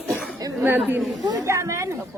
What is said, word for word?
Natin.